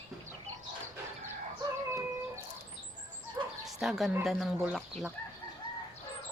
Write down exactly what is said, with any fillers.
Basta ganda ng bulaklak.